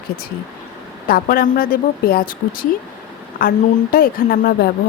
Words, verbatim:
রেখেছি। তারপর আমরা দেব পেঁয়াজ কুচি আর নুনটা এখানে আমরা ব্যবহার